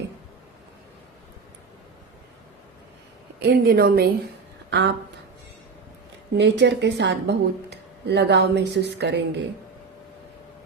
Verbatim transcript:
इन दिनों में आप नेचर के साथ बहुत लगाव महसूस करेंगे।